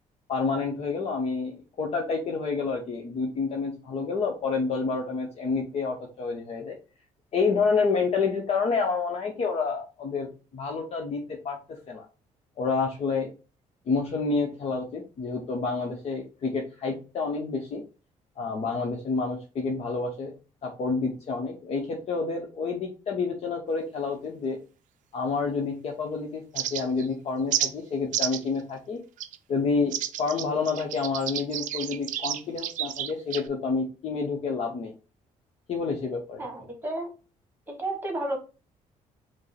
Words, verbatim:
Permanent হয়ে গেল, আমি কোটা টাইপের হয়ে গেল আর কি, দুই তিনটা ম্যাচ ভালো গেল, পরের দশ বারোটা ম্যাচ এমনিতে অটো চয়েস হয়ে যায়। এই ধরনের মেন্টালিটির কারণে আমার মনে হয় কি ওরা ওদের ভালোটা দিতে পারতেছে না। ওরা আসলে ইমোশন নিয়ে খেলা উচিত, যেহেতু বাংলাদেশে ক্রিকেট হাইপটা অনেক বেশি, বাংলাদেশের মানুষ ক্রিকেট ভালোবাসে, সাপোর্ট দিচ্ছে অনেক, এই ক্ষেত্রে ওদের ওই দিকটা বিবেচনা করে খেলা উচিত যে আমার যদি ক্যাপাবিলিটিস থাকে, আমি যদি ফর্মে থাকি সেক্ষেত্রে আমি টিমে থাকি, যদি ফর্ম ভালো না থাকে, আমার নিজের উপর যদি কনফিডেন্স না থাকে সেক্ষেত্রে তো আমি টিমে ঢুকে লাভ নেই। কি বলিস এই ব্যাপারে? এটা এটা একটা ভালো